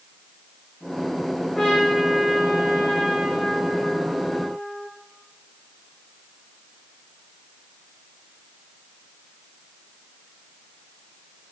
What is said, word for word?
(no speech)